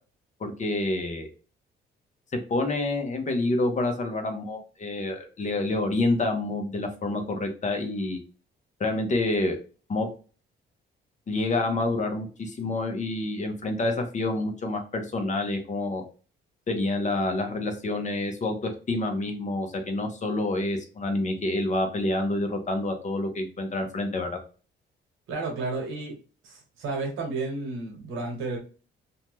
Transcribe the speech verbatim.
porque se pone en peligro para salvar a Mob, eh, le, le orienta a Mob de la forma correcta y realmente Mob llega a madurar muchísimo y enfrenta desafíos mucho más personales, como serían la- las relaciones, su autoestima mismo, o sea que no solo es un anime que él va peleando y derrotando a todo lo que encuentra enfrente, ¿verdad? Claro, claro. Y s- sabes también durante